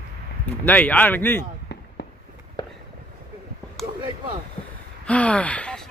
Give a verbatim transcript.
Nee, eigenlijk niet. Toch lekker man.